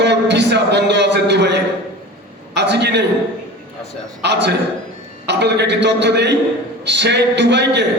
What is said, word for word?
Visa বন্ধ আছে দুবাইয়ে, আছে কি নেই? আছে। আপনাদেরকে একটি তথ্য দেই, সেই দুবাইকে